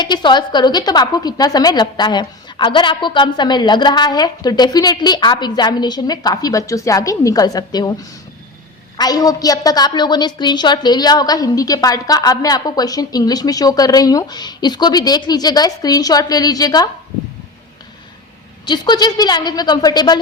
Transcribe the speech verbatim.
कि सॉल्व करोगे तो आपको कितना समय लगता है। अगर आपको कम समय लग रहा है तो डेफिनेटली आप एग्जामिनेशन में काफ़ी बच्चों से आगे निकल सकते हो। आई होप कि अब तक आप लोगों ने स्क्रीनशॉट ले लिया होगा हिंदी के पार्ट का। अब मैं आपको क्वेश्चन इंग्लिश में शो कर रही हूँ, इसको भी देख लीजिएगा, स्क्रीनशॉट ले लीजिएगा। जिसको जिस भी लैंग्वेज में कंफर्टेबल